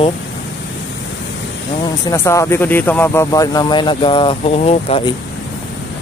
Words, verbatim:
Yung sinasabi ko dito mga babae na may naghuhukay